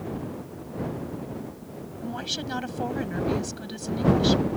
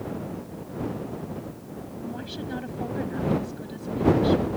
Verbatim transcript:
Why should not a foreigner be as good as an Englishman?